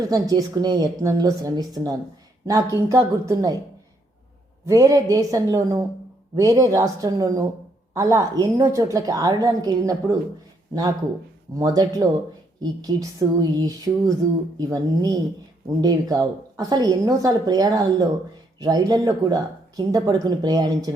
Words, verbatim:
అర్థం చేసుకునే యత్నంలో శ్రమిస్తున్నాను. నాకు ఇంకా గుర్తున్నాయి, వేరే దేశంలోనూ వేరే రాష్ట్రంలోనూ అలా ఎన్నో చోట్లకి ఆడడానికి వెళ్ళినప్పుడు నాకు మొదట్లో ఈ కిట్స్, ఈ షూజు ఇవన్నీ ఉండేవి కావు. అసలు ఎన్నోసార్లు ప్రయాణాలలో రైళ్లల్లో కూడా కింద పడుకుని ప్రయాణించిన